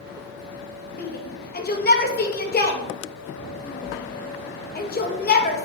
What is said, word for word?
And you'll never see me again. And you'll never